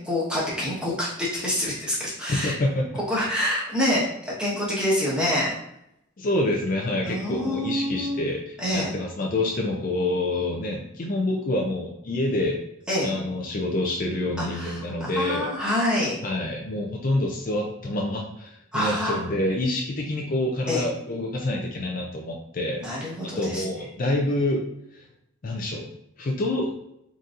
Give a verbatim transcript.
康家って健康家って言ったら失礼ですけど、ここはね、健康的ですよね。そうですね、はうい、結構もう意識しーん。てええ、やってます。まあ、どうしてもこうね、基本僕はもう家でええ。あの仕事をしているようなあ、人間なので、ああ、はい。はい、もうほとんど座ったままになっちゃうんああ、で、意識的にこう体ええ、を動かさないといけないなと思って、なるほあどですともうね。だいぶ、なんでしょう、ふと